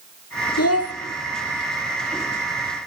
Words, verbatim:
Kiss.